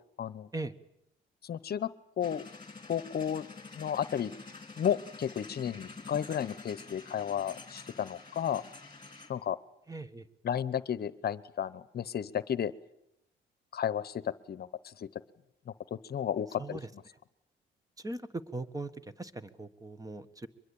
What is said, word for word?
あの、ええ、その中学校、高校のあたりも結構いちねんにいっかいぐらいのペースで会話してたのか、なんか ええええ。ライン だけで ライン っていうか、あの、メッセージだけで会話してたっていうのが続いたって、なんかどっちの方が多かったそうですね。りしますか？中学、高校の時は確かに高校もちゅ